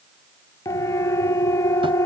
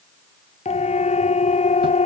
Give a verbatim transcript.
(no speech)